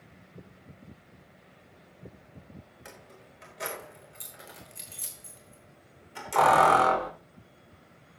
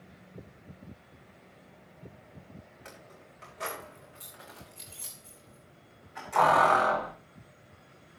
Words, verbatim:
(no speech)